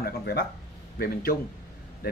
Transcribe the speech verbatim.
lại còn về Bắc, về miền Trung để